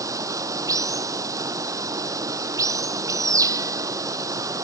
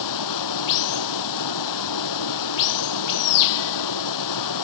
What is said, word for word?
(no speech)